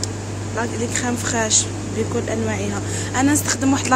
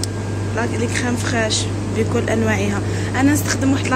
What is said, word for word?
لي كريم فريش بكل انواعها. انا نستخدم واحد